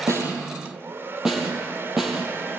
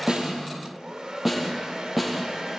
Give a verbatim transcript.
(no speech)